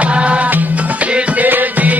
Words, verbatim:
(no speech)